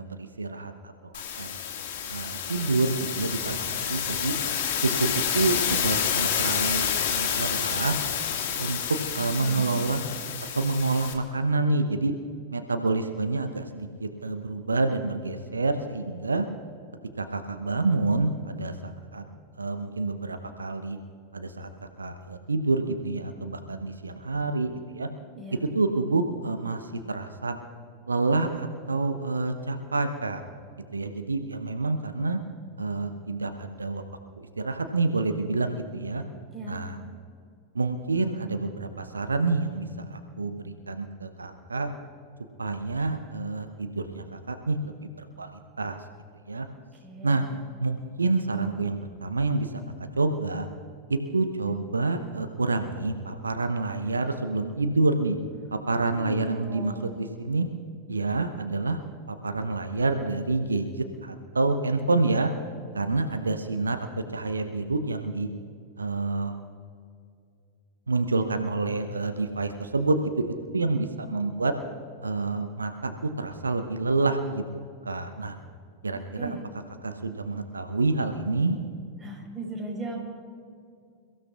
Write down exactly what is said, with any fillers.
atau istirahat atau tidur itu tidur itu untuk mengelola atau mengolah makanan nih, jadi metabolismenya agak sedikit berubah dan bergeser, sehingga ketika kakak bangun pada saat uh, mungkin beberapa kali pada saat kakak tidur gitu ya, atau bahkan di siang hari gitu ya, yeah. itu tuh tubuh uh, masih terasa lelah atau uh, capek gitu ya. Jadi ya memang karena uh, tidak ada waktu istirahat nih, boleh dibilang gitu ya. Yeah. Nah, mungkin ada beberapa saran nih yang bisa aku berikan ke kakak supaya uh, tidurnya kakak nih lebih berkualitas gitu ya. Okay. Nah, mungkin saranku yang pertama yang bisa kakak coba itu coba uh, kurangi paparan layar sebelum tidur nih. Paparan layar yang dimaksud di sini ya adalah paparan layar dari gadget atau handphone ya, karena ada sinar atau cahaya biru yang di uh, munculkan oleh uh, device tersebut gitu, itu yang bisa membuat uh, mataku terasa lebih lelah gitu. Nah, kira-kira apakah kakak sudah mengetahui hal ini? Nah, jujur aja